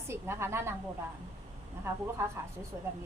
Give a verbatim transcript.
สิกนะคะหน้านางโบราณนะคะคุณลูกค้าขาสวยๆแบบนี้